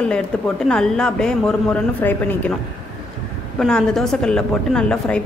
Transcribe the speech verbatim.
தோசைக்கல்ல எடுத்து போட்டு நல்லா அப்படியே மொறு மொறுன்னு ஃப்ரை பண்ணிக்கணும். இப்போ நான் அந்த தோசைக்கல்ல போட்டு நல்லா ஃப்ரை